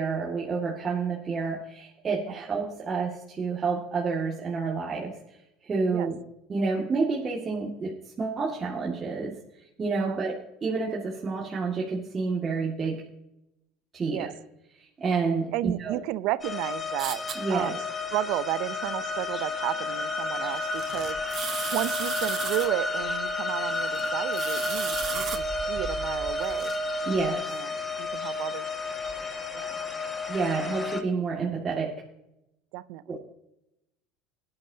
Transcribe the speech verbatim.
or we overcome the fear, it helps us to help others in our lives Yes. who, you know, may be facing small challenges, you know, but even if it's a small challenge, it could seem very big to you. Yes. And, you And you know, can recognize that um, yes, struggle, that internal struggle that's happening in someone else, because once you've been through it and you come out on the other side of it, you you can see it a mile away, yes, and you can help others. Yeah. yeah, it helps you be more empathetic. Definitely.